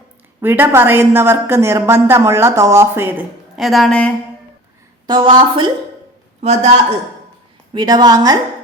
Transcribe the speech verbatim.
വിട പറയുന്നവർക്ക് നിർബന്ധമുള്ള തവാഫ് ഏത്? ഏതാണ്? തവാഫുൽ വദാ, വിടവാങ്ങൽ